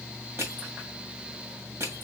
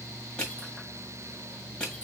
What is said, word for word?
(no speech)